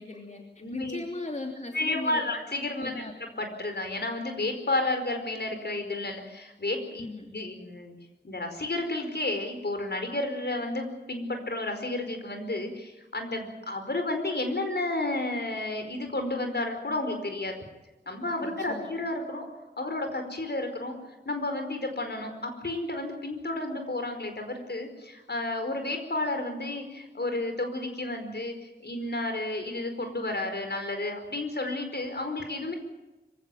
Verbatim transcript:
நினைக்கிறீங்க? நிச்சயமா அது வந்து ரசிகர் நிச்சயமா மேல ரசிகர் பற்று மேல தான். இருக்கிற பற்று தான். ஏன்னா வந்து வேட்பாளர்கள் மேல இருக்கிற இதுல இல்ல. வேட் ம்ஹ்ம். இது இந்த ரசிகர்களுக்கே இப்போ ஒரு நடிகர வந்து பின்பற்றும் ரசிகர்களுக்கு வந்து, அந்த அவரு வந்து என்னென்ன இது கொண்டு வந்தாருன்னு கூட அவங்களுக்கு தெரியாது. நம்ம அவருக்கு நிச்சயமா. ரசிகரா இருக்கிறோம். அவரோட கட்சியில இருக்கிறோம். நம்ம வந்து இத பண்ணணும். அப்டின்ட்டு வந்து பின்தொடர்ந்து போறாங்களே தவிர்த்து, அ ஒரு வேட்பாளர் வந்து ஒரு தொகுதிக்கு வந்து இன்னாரு இது இது கொண்டு வராரு நல்லது அப்டின்னு சொல்லிட்டு அவங்களுக்கு எதுவுமே